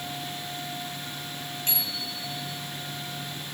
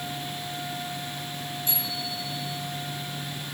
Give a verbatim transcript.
(no speech)